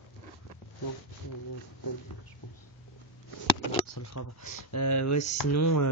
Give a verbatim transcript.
Non, non, non, non, je pense. Ça le fera pas. Euh, ouais, sinon. Euh...